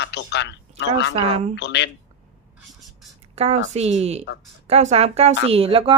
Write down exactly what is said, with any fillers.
ตัวกันเก้าสามตัวเน้นเก้าสี่เก้าสามเก้าสี่แล้วก็